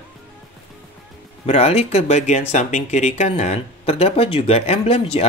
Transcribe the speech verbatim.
Beralih ke bagian samping kiri kanan, terdapat juga emblem J